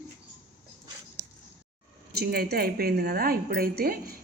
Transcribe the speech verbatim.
Stitching అయితే అయిపోయింది కదా. ఇప్పుడైతే